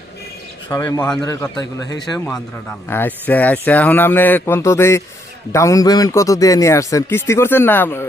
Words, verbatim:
সবে মহেন্দ্রের কথা এগুলো হিসেবে মহেন্দ্র ডাল। আচ্ছা আচ্ছা, এখন আপনি কোন তো ডাউন পেমেন্ট কত দিয়ে নিয়ে আসছেন? কিস্তি করছেন না